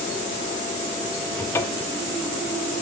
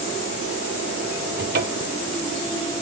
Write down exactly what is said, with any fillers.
(no speech)